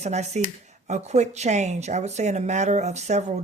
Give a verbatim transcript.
and I see a quick change. I would say in a matter of several